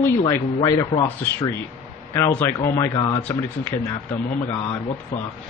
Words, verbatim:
like right across the street, and I was like, oh my god, somebody's gonna kidnap them, oh my god, what the fuck.